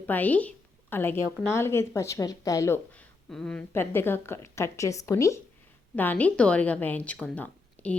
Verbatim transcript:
ఉల్లిపాయ అలాగే ఒక నాలుగైదు పచ్చిమిరపకాయలు పెద్దగా కట్ చేసుకుని దాన్ని దోరగా వేయించుకుందాం. ఈ